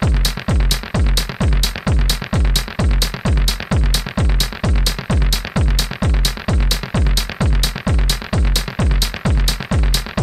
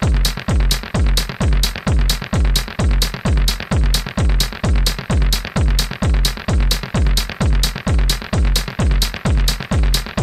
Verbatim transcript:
(no speech)